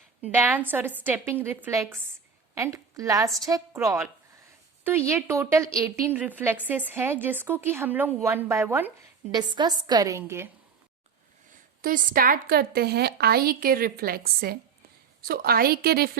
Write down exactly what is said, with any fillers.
Dance और stepping reflex and last है crawl. तो ये टोटल अठारह रिफ्लेक्सेस है जिसको कि हम लोग वन बाय वन डिस्कस करेंगे। तो स्टार्ट करते हैं आई के रिफ्लेक्स से। सो so, आई के रिफ्लेक्स